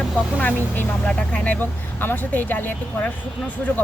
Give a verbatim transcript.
কখনো আমি এই মামলাটা খাই না এবং আমার সাথে এই জালিয়াতি করার শুকনো সুযোগ